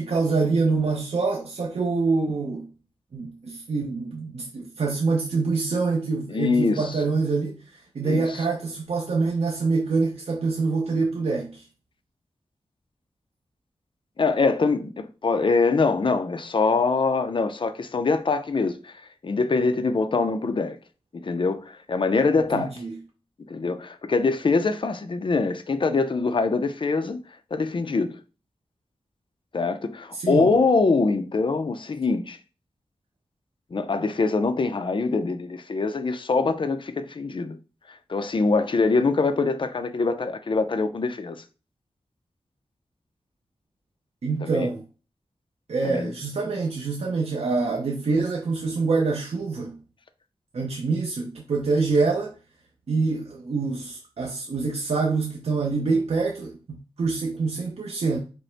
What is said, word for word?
causaria numa só, só que eu faço uma distribuição entre, entre os batalhões ali, e daí Isso. a carta supostamente nessa mecânica que você está pensando voltaria para o deck. É, é, tam, é, não, não, é só, não, é só a questão de ataque mesmo, independente de voltar ou não para o deck, entendeu? É a maneira de ataque, Entendi. entendeu? Porque a defesa é fácil de entender, quem está dentro do raio da defesa está defendido, certo? Sim. Ou então o seguinte, a defesa não tem raio de, de defesa e só o batalhão que fica defendido. Então assim, o artilharia nunca vai poder atacar aquele batalhão, aquele batalhão com defesa. Então, é, justamente, justamente, a, a defesa é como se fosse um guarda-chuva antimíssil que protege ela e os, as, os hexágonos que estão ali bem perto por ser com cem por cento.